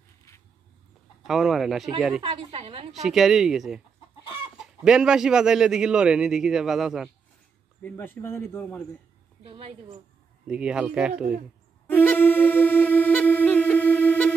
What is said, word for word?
খাওয়ার মারে না শিকারি শিকারি হয়ে গেছে বেনবাসি বাজাইলে দেখি লড়েনি দেখি বাজাও চান বেনবাসি বাজাইলে দৌড় মারবে দৌড় মারি দেব দেখি হালকা একটু দেখি